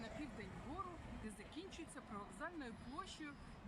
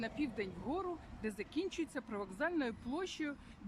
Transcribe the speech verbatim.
на південь вгору, де закінчується привокзальною площею